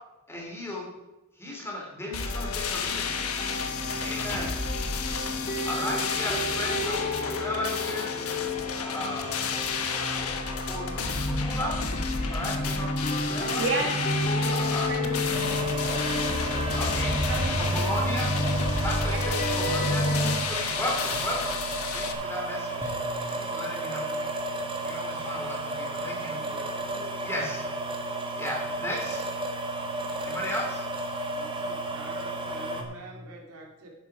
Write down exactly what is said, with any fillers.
and yield, he's gonna, then he's gonna take a lead. Amen. All right, we have to pray for relatives, uh, for pull up. All right, we're gonna do that. Yes. Okay. Polonia, Pastor Igor, Polonia. Welcome, welcome. Thank you for that message. For letting me know. You always want to welcome people. Thank you. Yes. Yeah. Next. Anybody else?